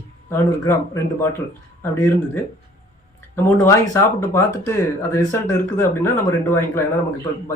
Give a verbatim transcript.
நானூறு கிராம் ரெண்டு பாட்டில் அப்படி இருந்தது. நம்ம ஒன்று வாங்கி சாப்பிட்டு பார்த்துட்டு அது ரிசல்ட் இருக்குது அப்படின்னா நம்ம ரெண்டு வாங்கிக்கலாம். ஏன்னா நமக்கு இப்போ